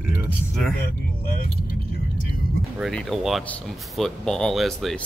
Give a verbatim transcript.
Yes, sir. That in the last video too. Ready to watch some football as they